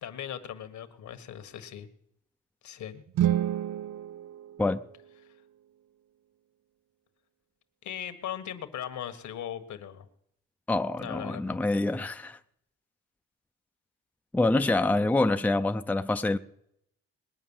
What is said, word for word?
También otro me veo como ese, no sé si... Sí. ¿Cuál? Y por un tiempo probamos el WoW, pero... Oh, no, no, no me digas. Bueno, no llega, el WoW no llegamos hasta la fase del